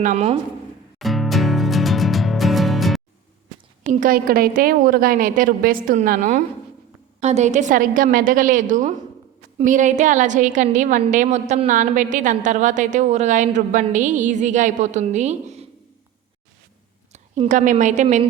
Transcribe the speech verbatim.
ఉన్నాము. ఇంకా ఇక్కడైతే ఊరగాయనైతే రుబ్బేస్తున్నాను. అదైతే సరిగ్గా మెదగలేదు. మీరైతే అలా చేయకండి. వన్ డే మొత్తం నానబెట్టి దాని తర్వాత అయితే ఊరగాయని రుబ్బండి, ఈజీగా అయిపోతుంది. ఇంకా మేమైతే మెంతి